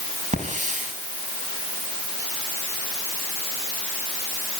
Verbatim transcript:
(no speech)